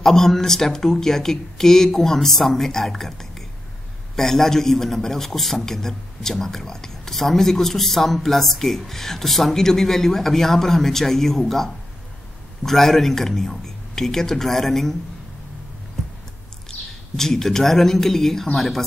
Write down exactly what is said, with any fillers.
अब हमने step to किया कि k को हम सम में ऐड कर देंगे। पहला जो इवन नंबर है उसको सम के अंदर जमा करवा दिया, तो सम is equal to some plus k। तो सम की जो भी वैल्यू है, अब यहां पर हमें चाहिए होगा ड्राई रनिंग करनी होगी, ठीक है। तो ड्राई रनिंग जी, तो ड्राई रनिंग के लिए हमारे पास